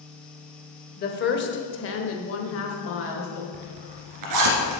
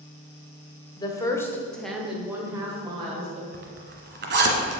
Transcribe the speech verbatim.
The first ten and one half miles of